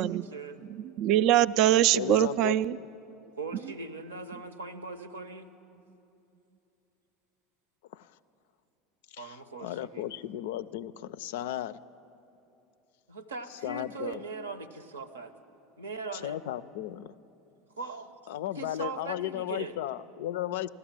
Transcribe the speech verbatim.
میلاد داداشی برو پایین. خورشیدی بندازمت پایین بازی کنی؟ آره خورشیدی بازی میکنه. سحر تقصیر توی مهران کثافت. مهران چه تقصیر؟ خب آقا بله آقا یه دقیقه وایسا یه دقیقه وایسا